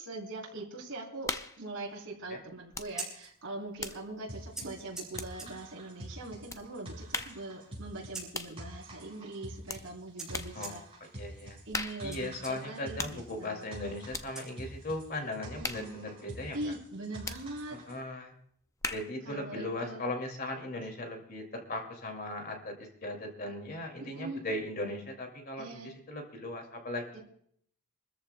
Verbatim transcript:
Sejak itu sih aku mulai kasih tahu yeah. temanku ya, kalau mungkin kamu gak cocok baca buku berbahasa Indonesia, mungkin kamu lebih cocok be- membaca buku berbahasa Inggris supaya kamu juga bisa. Oh iya iya. Ini iya soalnya kadang buku bahasa Indonesia sama Inggris itu pandangannya benar-benar beda ya kan. Benar banget. Uh, jadi itu kalo lebih luas. Itu. Kalau misalkan Indonesia lebih terpaku sama adat istiadat dan ya intinya hmm. budaya Indonesia, tapi kalau yeah. Inggris itu lebih luas apalagi.